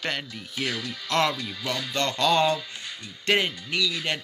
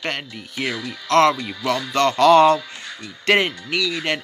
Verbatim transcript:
Bendy, here we are, we roam the hall. We didn't need an